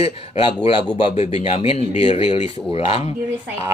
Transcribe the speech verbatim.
lagu-lagu Babe Benyamin dirilis ulang.